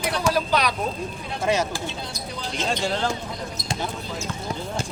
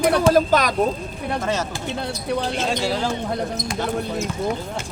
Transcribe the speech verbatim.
Walang bago? Pinag- Pinagtiwala. Dala lang halagang dalawang libo.